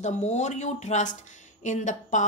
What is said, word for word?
The more you trust in the power